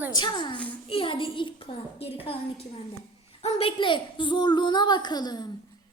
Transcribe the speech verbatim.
Tamam. İyi hadi ilk kalan. Geri kalan iki bende. Ama bekle. Zorluğuna bakalım.